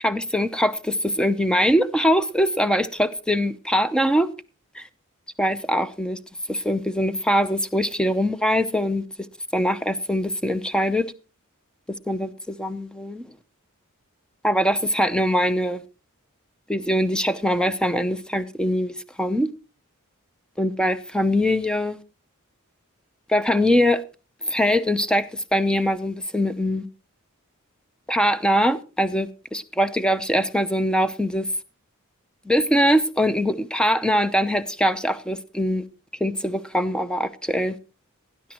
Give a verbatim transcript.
habe ich so im Kopf, dass das irgendwie mein Haus ist, aber ich trotzdem Partner habe. Ich weiß auch nicht, dass das irgendwie so eine Phase ist, wo ich viel rumreise und sich das danach erst so ein bisschen entscheidet, dass man da zusammen wohnt. Aber das ist halt nur meine Vision, die ich hatte. Man weiß ja am Ende des Tages eh nie, wie es kommt. Und bei Familie, bei Familie fällt und steigt es bei mir immer so ein bisschen mit dem Partner. Also ich bräuchte, glaube ich, erstmal so ein laufendes Business und einen guten Partner und dann hätte ich, glaube ich, auch Lust, ein Kind zu bekommen, aber aktuell